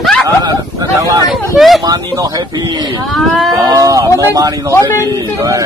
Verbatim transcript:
台湾 ，no money no happy， 啊 ，no money no happy， 对。